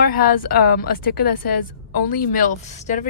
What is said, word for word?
has um, a sticker that says only MILFs. Instead of